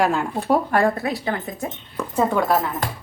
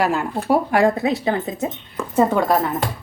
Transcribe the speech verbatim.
എന്നാണ്. ഉപ്പ് ഓരോരുത്തരുടെ ഇഷ്ടമനുസരിച്ച് ചേർത്ത് കൊടുക്കാവുന്നതാണ്.